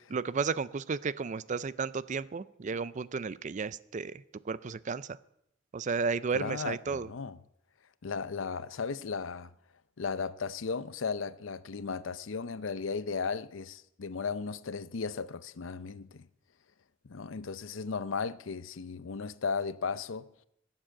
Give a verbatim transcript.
Lo que pasa con Cusco es que como estás ahí tanto tiempo, llega un punto en el que ya este, tu cuerpo se cansa. O sea, ahí duermes, ahí Claro, todo. no. La, la, ¿sabes? La, la adaptación, o sea, la, la aclimatación en realidad ideal es, demora unos tres días aproximadamente, ¿no? Entonces es normal que si uno está de paso,